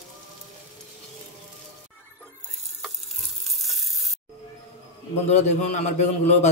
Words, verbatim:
বন্ধুরা দেখুন আমার বেগুনগুলো